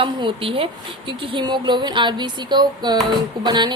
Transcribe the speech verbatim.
कम होती है, क्योंकि हीमोग्लोबिन आरबीसी को, को बनाने